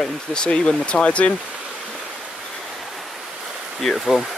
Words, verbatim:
into the sea when the tide's in. Beautiful.